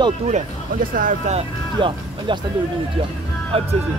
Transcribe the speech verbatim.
altura, onde essa árvore tá aqui, ó. Onde ela está dormindo aqui, ó. Olha pra vocês verem.